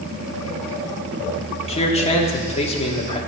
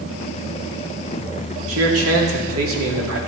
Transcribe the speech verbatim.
Sheer chance it placed me in the